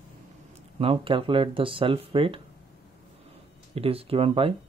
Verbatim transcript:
Now calculate the self weight. It is given by